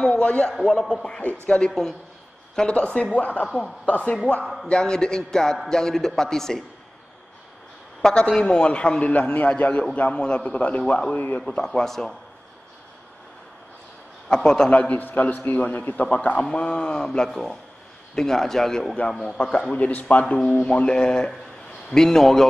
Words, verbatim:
Murayat walaupun pahit sekalipun. Kalau tak saya buat tak apa. Tak saya buat jangan duk ingkat, jangan duduk partisip. Pakai terima alhamdulillah ni ajar agama tapi aku tak boleh buat weh, aku tak kuasa. Apatah lagi sekali sekiranya kita pakai amal belaka dengan ajar agama, pakai aku jadi sepadu molek bina